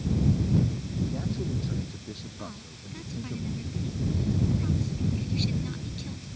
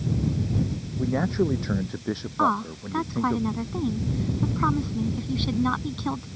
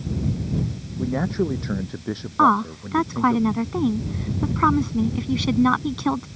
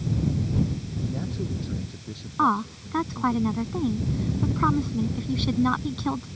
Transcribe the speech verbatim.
We naturally turn to Bishop Butler oh, when we think of... Oh, that's quite another thing. But promise me, if you should not be killed